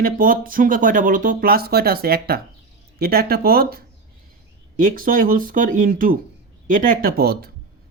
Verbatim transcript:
এখানে পদ সংখ্যা কয়টা বলো তো? প্লাস কয়টা আছে? একটা। এটা একটা পদ, x Y whole square into এটা একটা পদ।